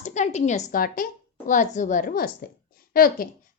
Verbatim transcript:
Continuous కాబట్టి was were వస్తాయి. Okay,